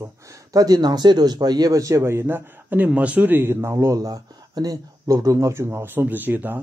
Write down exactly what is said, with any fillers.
Tati nangse dos pa yeba cheba yena ani masuri nanglo la ani lobdo ngapchu ngaw somzu chigda